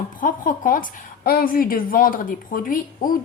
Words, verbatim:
propre compte en vue de vendre des produits ou